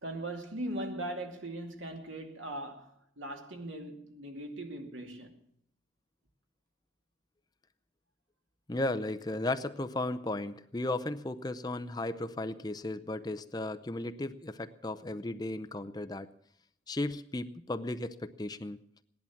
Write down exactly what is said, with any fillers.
Conversely, one bad experience can create a lasting ne- negative impression. Yeah, like uh, that's a profound point. We often focus on high profile cases, but it's the cumulative effect of everyday encounter that shapes peop public expectation.